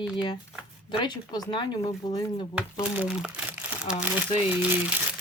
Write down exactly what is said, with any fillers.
є. До речі, в Познанню ми були в тому музеї